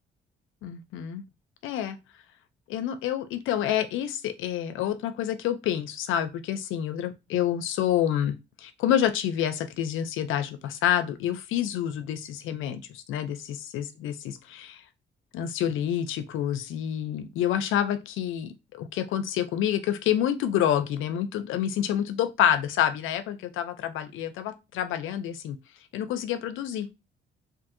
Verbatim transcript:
Uhum. É, eu não eu então, é esse é outra coisa que eu penso, sabe, porque assim, outra eu sou como eu já tive essa crise de ansiedade no passado, eu fiz uso desses remédios, né, desses es desses ansiolíticos e e eu achava que o que acontecia comigo é que eu fiquei muito grogue, né, muito eu me sentia muito dopada, sabe. Na época que eu estava trabalha eu estava trabalhando e assim, eu não conseguia produzir.